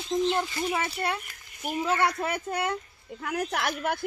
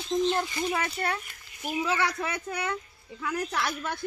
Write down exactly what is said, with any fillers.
সুন্দর ফুল হয়েছে, কুমড়ো গাছ হয়েছে, এখানে চাষবাসী